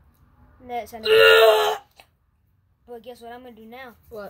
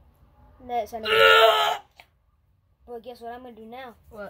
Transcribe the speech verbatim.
No, it's only. Well, guess what I'm gonna do now? What?